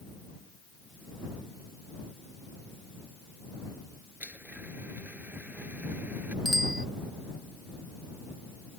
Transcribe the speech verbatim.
(no speech)